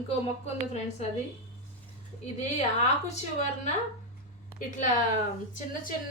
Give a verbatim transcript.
ఇంకో మొక్క ఉంది ఫ్రెండ్స్, అది ఇది ఆకు చివరన ఇట్లా చిన్న చిన్న